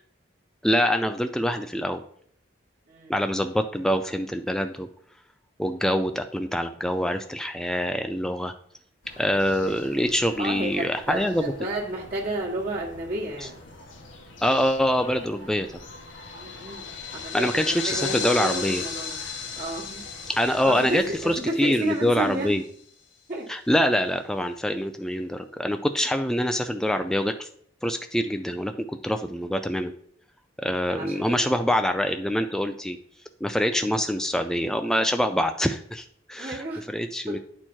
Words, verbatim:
لأ، أنا فضلت لوحدي في الأول، إمم. على ما ضبطت بقى وفهمت البلد و والجو واتأقلمت على الجو وعرفت الحياة، اللغة، آآ لقيت آه، هي شغلي، الحياة ال ضبطت. البلد محتاجة لغة أجنبية يعني. آه، آه، آه، آه، بلد أوروبية طبعًا. إمم، إمم، أنا ما كانش نفسي أسافر دولة عربية. آه، أنا آه، أنا جات لي فُرَص كنت كتير مكسلة من للدول العربية. زمان. لا، لا، لأ، طبعًا فرق مِيّة وتمانين درجة. أنا ما كنتش حابب إن أنا أسافر دول عربية وجات فُرَص كتير جدًا، ولكن كنت رافض الموضوع تمامًا. آمم، هُم شبه عشان بعض على رأيِك زي ما أنتِ قُلتِ، ما فرقتش مصر من السعودية، هُم شبه بعض. أيوه. ما فرقتش ب